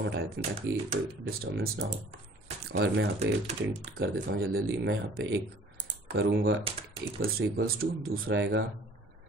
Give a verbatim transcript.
हटा देते हैं ताकि कोई डिस्टर्बेंस ना हो। और मैं यहाँ पे प्रिंट कर देता हूँ जल्दी जल्दी। मैं यहाँ पे एक करूँगा इक्वल्स टू इक्वल्स टू, दूसरा आएगा